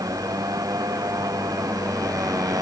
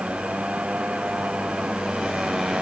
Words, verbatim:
(no speech)